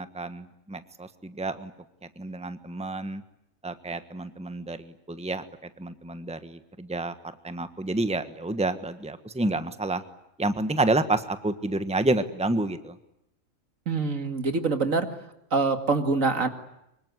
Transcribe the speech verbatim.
menggunakan medsos juga untuk chatting dengan teman, eee, kayak teman-teman dari kuliah atau kayak teman-teman dari kerja part-time aku. Jadi ya ya udah bagi aku sih nggak masalah. Yang penting adalah pas aku tidurnya aja nggak terganggu gitu. Mmm, jadi bener-bener, eee, penggunaan